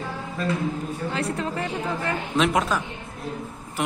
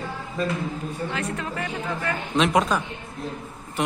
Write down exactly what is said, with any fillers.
Ay, se te va a caer la toca. No importa.